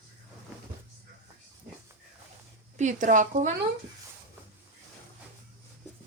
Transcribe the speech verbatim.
під раковину.